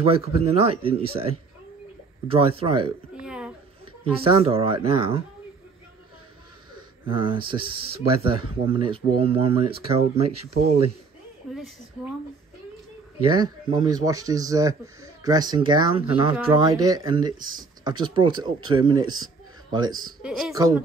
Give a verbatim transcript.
You woke up in the night, didn't you say? Dry throat? Yeah. You sound alright now. Uh, it's this weather. One minute it's warm, one minute it's cold. Makes you poorly. Well, this is warm. Yeah, Mummy's washed his uh, dressing gown and I've dried it, and it's. I've just brought it up to him, and it's well, it's, it it's cold.